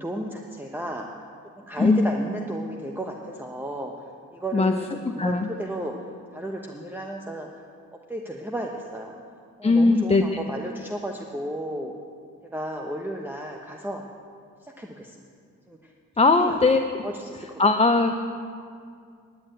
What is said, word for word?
도움 자체가 쪼끔 가이드가 음. 있는 도움이 될 것 같아서 이거를 이거를 맞습니다. 토대로 자료를 정리를 하면서 업데이트를 해 봐야겠어요. 어 너무 음 좋은 방법 네네. 알려주셔 가지고 제가 월요일 날 가서 시작해 보겠습니다. 좀 아 네. 도와줄 수 있을 것 같아요. 아